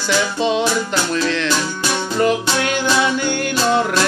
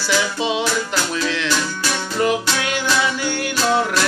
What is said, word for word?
se porta muy bien, lo cuidan y lo